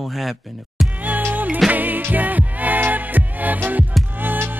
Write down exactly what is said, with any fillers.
happen.